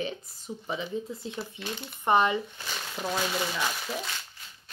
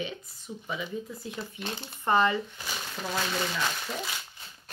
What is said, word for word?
Jetzt, super, da wird er sich auf jeden Fall freuen, Renate.